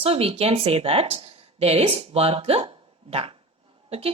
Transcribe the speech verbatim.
So we can say that there is work done. Okay.